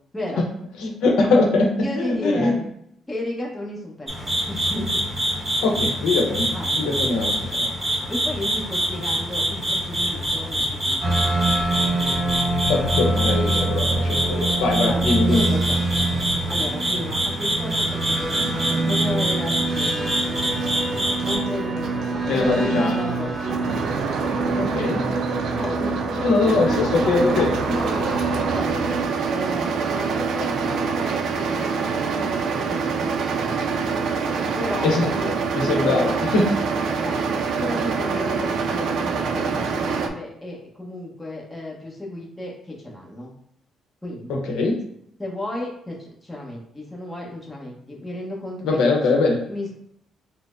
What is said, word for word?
Vero? Io ti direi che i rigatoni superano. Ok, rigatoni. Ah. Rigatoni. E poi io ti sto spiegando il procedimento. Vai, vai, dimmi. Allora, prima, a che cosa dobbiamo vedere? Era la diciamo. No, no, no, sto sapendo te. Esatto, mi sembrava. E comunque eh, più seguite che ce l'hanno. Quindi, ok. Se vuoi ce la metti, se non vuoi non ce la metti. Mi rendo conto va che bene, va bene, va bene. Mi...